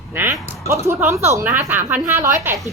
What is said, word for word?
นะครบชุดพร้อมส่งนะคะ สามพันห้าร้อยแปดสิบ